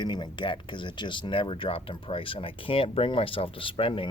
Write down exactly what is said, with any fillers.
didn't even get because it just never dropped in price, and I can't bring myself to spending